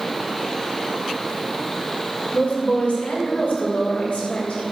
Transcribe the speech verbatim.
Both boys and girls below are expecting.